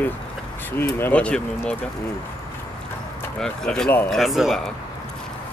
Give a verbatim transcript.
属于慢慢的。老节目毛干。嗯。啊，看着辣啊。看着辣啊。